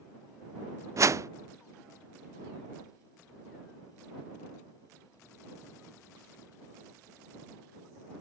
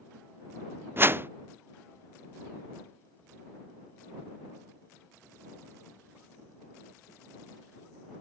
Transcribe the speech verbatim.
(no speech)